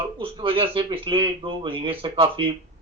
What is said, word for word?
उस वजह से पिछले एक दो महीने से काफी